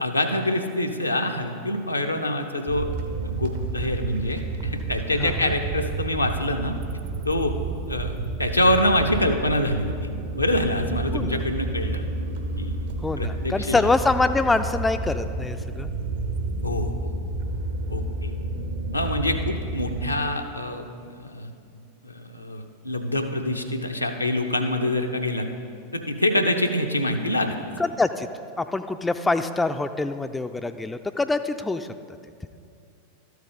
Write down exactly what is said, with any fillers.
Agatha क्रिस्टीचा हरक्यूल पॉयरो नावाचा जो गुप्त आहे म्हणजे त्याच्या ज्या हां. कॅरेक्टर्सचं मी वाचलं ना, तो अ, त्याच्यावरनं माझी कल्पना झाली. बरं झालं आज मला हो ना. तुमच्याकडनं कळलं, की हो ना. कारण प्रत्येक सर्वसामान्य माणसं नाही करत ना हे सगळं. हो. ओके. हां, म्हणजे खूप मोठ्या अ, अ, अ, लब्धप्रतिष्ठित अशा काही लोकांमध्ये जर का गेलात, तर तिथे कदाचित ह्याची माहिती लागत नसेल. कदाचित आपण कुठल्या पाच स्टार हॉटेलमध्ये वगैरे गेलो, तर कदाचित होऊ शकतं तिथे.